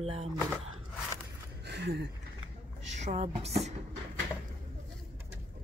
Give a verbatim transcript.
Mula. Shrubs.